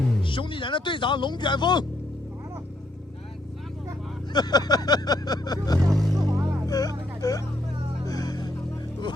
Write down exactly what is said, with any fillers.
兄弟连的队长龙卷风。哈哈哈哈哈！